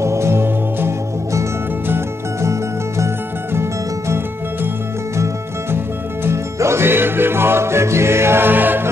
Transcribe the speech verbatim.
Lo mismo te quiero.